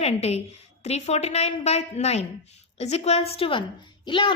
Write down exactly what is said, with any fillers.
అంటే three forty nine by nine is equals to one. ఇలా